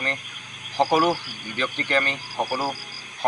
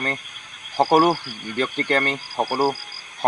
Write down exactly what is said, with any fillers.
আমি সকলো ব্যক্তিকে আমি সকলো